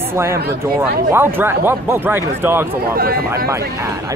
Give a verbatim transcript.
slammed the door on me while, dra while, while dragging his dogs along with him, I might add. I